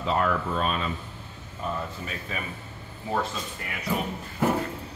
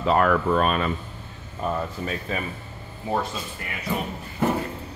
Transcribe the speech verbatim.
the arbor on them uh, to make them more substantial.